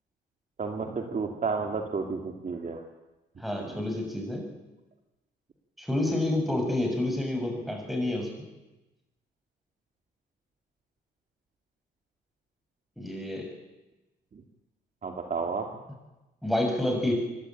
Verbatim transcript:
संबंध टूटता है मतलब छोटी सी चीज है। हाँ, छोटी सी चीज है। छुरी से भी लेकिन तोड़ते ही है, छुरी से भी वो तो काटते नहीं है उसको। ये हाँ बताओ आप। व्हाइट कलर की